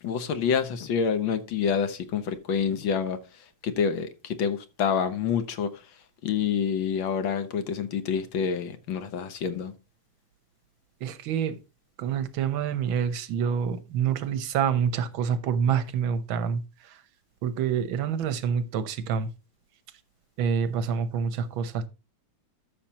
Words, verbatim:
¿Vos solías hacer alguna actividad así con frecuencia que te, que te gustaba mucho y ahora porque te sentí triste no la estás haciendo? Es que con el tema de mi ex, yo no realizaba muchas cosas por más que me gustaran, porque era una relación muy tóxica. Eh, pasamos por muchas cosas